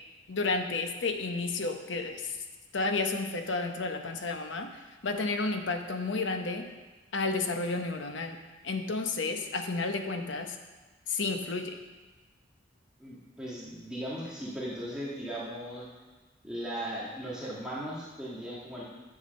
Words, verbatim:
durante este inicio, que todavía es un feto adentro de la panza de la mamá, va a tener un impacto muy grande al desarrollo neuronal. Entonces, a final de cuentas, sí influye. Pues digamos que sí, pero entonces, digamos, la, los hermanos tendrían como el